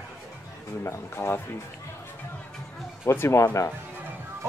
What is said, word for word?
Mountain Coffee. What's he want now?